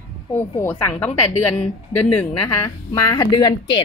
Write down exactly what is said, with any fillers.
โอ้โหสั่งตั้งแต่เดือนเดือนหนึ่งนะคะมาเดือนเจ็ด